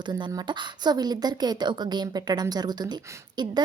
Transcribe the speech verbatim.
అవుతుందనమాట. సో వీళ్ళిద్దరికీ అయితే ఒక గేమ్ పెట్టడం జరుగుతుంది. ఇద్దరు